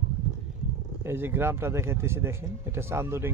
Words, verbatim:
এই যে গ্রামটা দেখাইতেছি দেখেন, এটা চান্দুরিং